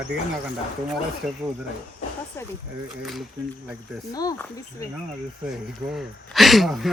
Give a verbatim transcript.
നോക്കണ്ട tomorrow step उधर है looking like this no this way no this way go